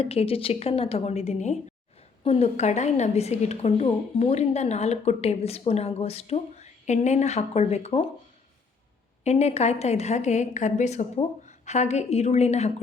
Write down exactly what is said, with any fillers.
K G ಚಿಕನ್ನ ತೊಗೊಂಡಿದ್ದೀನಿ. ಒಂದು ಕಡಾಯಿನ ಬಿಸಿಗಿಟ್ಕೊಂಡು ಮೂರಿಂದ ನಾಲ್ಕು ಟೇಬಲ್ ಸ್ಪೂನ್ ಆಗುವಷ್ಟು ಎಣ್ಣೆನ ಹಾಕ್ಕೊಳ್ಬೇಕು. ಎಣ್ಣೆ ಕಾಯ್ತಾ ಇದ್ದ ಹಾಗೆ ಕರಿಬೇವು ಸೊಪ್ಪು ಹಾಗೆ ಈರುಳ್ಳಿನ ಹಾಕ್ಕೊಳ್ಬೇಕು.